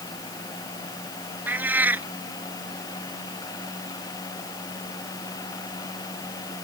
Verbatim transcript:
(no speech)